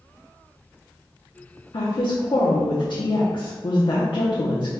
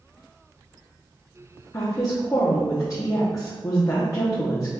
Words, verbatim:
Half his quarrel with T X was that gentleman's